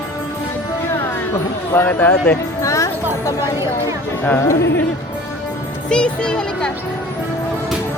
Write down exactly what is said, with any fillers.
Bakit ate? Ha? Tamang yun. Ah. Sisi, halika.